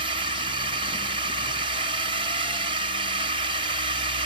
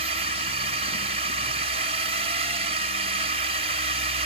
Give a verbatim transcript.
(no speech)